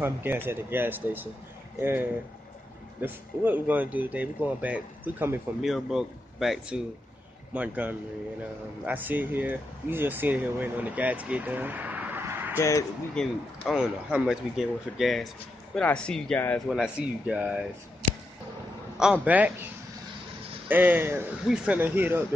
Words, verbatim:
I'm gas at the gas station, and the, what we're going to do today, we're going back, we're coming from Millbrook back to Montgomery, and um, I sit here, we just sitting here waiting on the gas to get done. Gas, we can, I don't know how much we get with for gas, but I see you guys when I see you guys. I'm back, and we finna hit up the